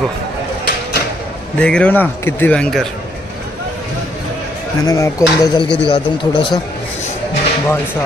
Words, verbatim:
देख रहे हो ना कितनी भयंकर है ना। मैं आपको अंदर चल के दिखाता हूँ थोड़ा सा। भाई साहब